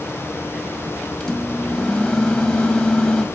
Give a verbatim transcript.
(no speech)